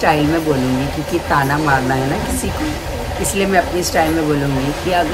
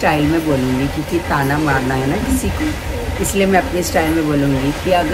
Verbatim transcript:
style में बोलूंगी, क्योंकि ताना मारना है ना किसी को, इसलिए मैं अपनी स्टाइल में बोलूंगी कि अगर